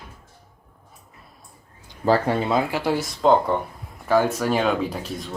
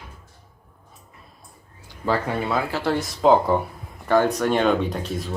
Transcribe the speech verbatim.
Bo jak na niemarka to jest spoko. Kalce nie robi takie złe.